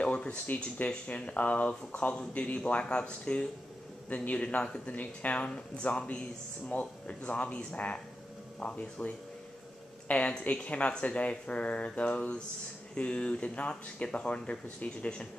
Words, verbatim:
or Prestige Edition of Call of Duty Black Ops two, then you did not get the Nuketown Zombies, Zombies map, obviously. And it came out today for those who did not get the Hardened Prestige Edition.